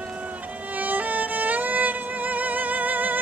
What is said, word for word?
(no speech)